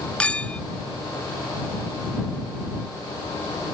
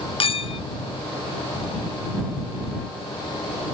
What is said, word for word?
(no speech)